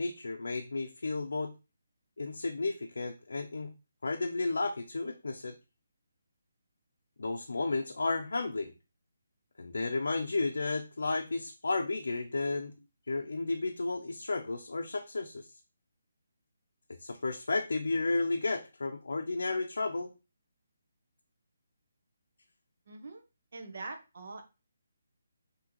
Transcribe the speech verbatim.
Nature made me feel both insignificant and incredibly lucky to witness it. Those moments are humbling, and they remind you that life is far bigger than your individual struggles or successes. It's a perspective you rarely get from ordinary travel. Hmm. And that awe